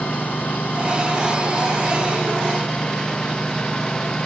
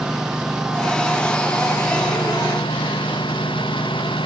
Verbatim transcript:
(no speech)